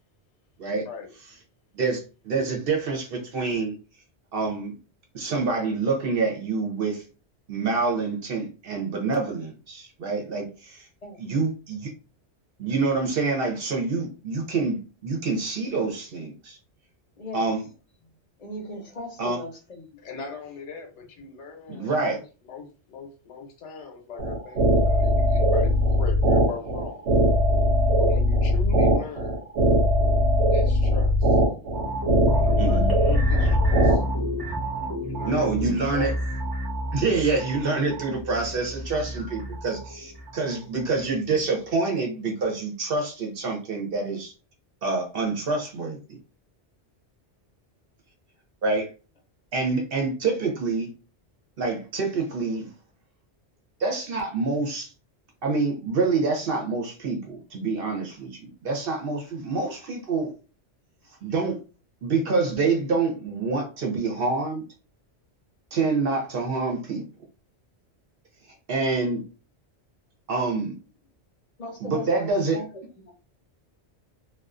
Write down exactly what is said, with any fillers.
right? Right. There's there's a difference between um, somebody looking at you with malintent and benevolence, right? Like you you you know what I'm saying? Like so you you can you can see those things. Yes. Um and you can trust in um, those things. And not only that, but you learn right. Most most most times, like I think uh, you anybody can correct me if I'm wrong. But when you truly learn, it's trust. No, you learn it. Yeah, yeah, you learn it through the process of trusting people, because, because, because you're disappointed because you trusted something that is uh, untrustworthy, right? And and typically, like typically, that's not most. I mean, really, that's not most people. To be honest with you, that's not most people. Most people don't, because they don't want to be harmed, tend not to harm people. And um but that doesn't